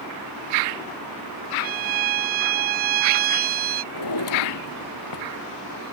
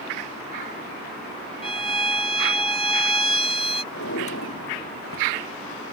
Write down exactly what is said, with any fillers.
(no speech)